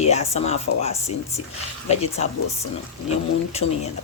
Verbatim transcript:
ya sama fa wa senti vegetables no ne mu ntumi